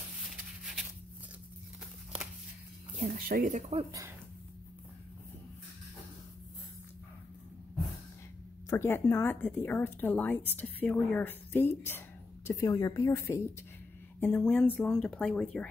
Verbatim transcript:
Can I show you the quote? Forget not that the earth delights to feel your feet, to feel your bare feet, and the winds long to play with your